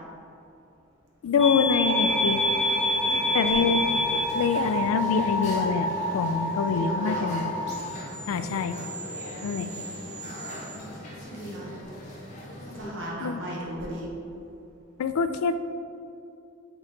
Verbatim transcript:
ดูในเน็ตฟลิกซ์แต่ในในอะไรนะ วี ไอ ยู อะไรอะของเกาหลีน่าจะนะอ่าใช่นั่นแหละมันก็เครียด